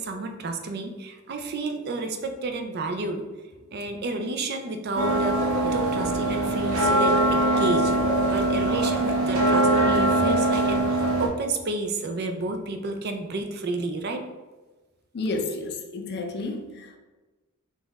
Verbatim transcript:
someone trust me, I feel uh, respected and valued. And a relation without uh, without trust even feels like a cage. But a relation with the trust only feels like an open space where both people can breathe freely, right? Yes, yes, exactly.